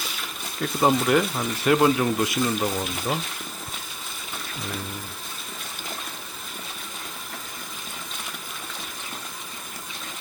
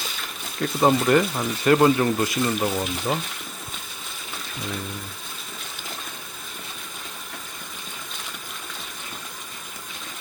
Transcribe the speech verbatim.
깨끗한 물에 한 세 번 정도 씻는다고 합니다. 네.